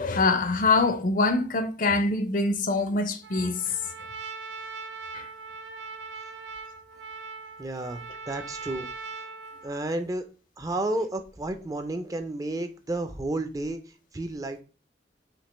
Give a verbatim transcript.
Uh, how one cup can be bring so much peace. Yeah, that's true. And uh, how a quiet morning can make the whole day feel light.